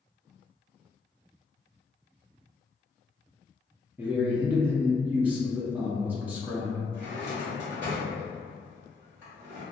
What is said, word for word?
A very independent use of the thumb was prescribed.